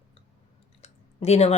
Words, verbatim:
దీనివల్ల